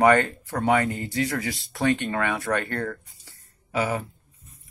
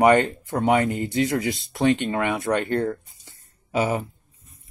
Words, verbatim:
my for my needs. These are just plinking rounds right here. Uh,